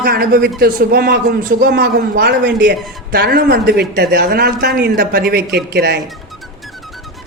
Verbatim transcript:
அனுபவித்து சுபமாகவும் சுகமாகவும் வாழ வேண்டிய தருணம் வந்து விட்டது. அதனால் தான் இந்த பதிவை கேட்கிறாய்.